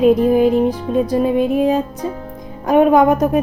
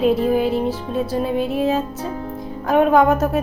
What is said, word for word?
Ready হয়ে রিমি স্কুলের জন্য বেরিয়ে যাচ্ছে। আর ওর বাবা তোকে